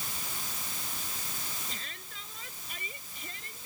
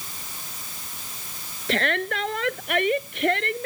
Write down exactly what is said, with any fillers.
ten dollars? Are you kidding me?